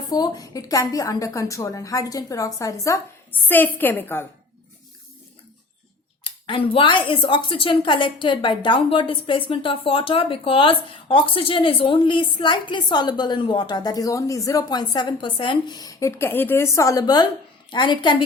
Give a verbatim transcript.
therefore it can be under control, and hydrogen peroxide is a safe chemical. And why is oxygen collected by downward displacement of water? Because oxygen is only slightly soluble in water, that is only zero point seven percent. It, it is soluble and it can be